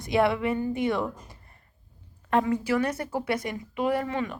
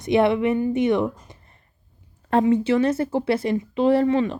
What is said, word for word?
y ha vendido a millones de copias en todo el mundo.